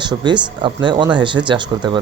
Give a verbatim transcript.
একশো পিস আপনি অনায়াসে চাষ করতে পারবেন।